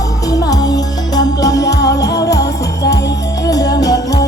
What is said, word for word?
ปีใหม่รำกลองยาวแล้วเราสุขใจเรื่องเรื่องแบบเธอ